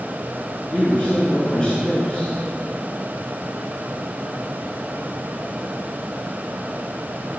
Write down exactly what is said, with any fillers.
You reserve your space.